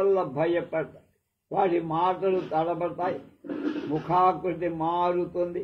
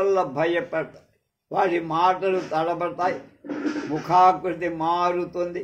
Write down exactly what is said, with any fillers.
భయపడతాయి, వాడి మాటలు తడబడతాయి, ముఖాకృతి మారుతుంది,